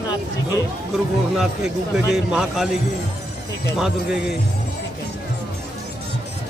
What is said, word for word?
गुरु गोरखनाथ के, गुग्गे के, महाकाली के, माँ दुर्गे के।